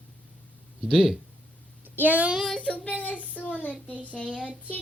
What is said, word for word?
Hindi. Yung super soon natin siya,